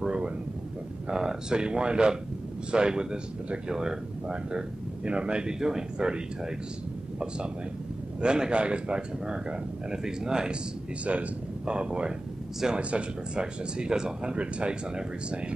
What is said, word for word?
through, and uh, so you wind up, say, with this particular actor, you know, maybe doing thirty takes of something. Then the guy gets back to America, and if he's nice, he says, oh boy, Stanley's such a perfectionist. He does one hundred takes on every scene.